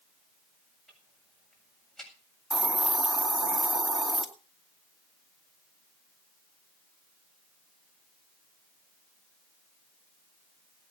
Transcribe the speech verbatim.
(no speech)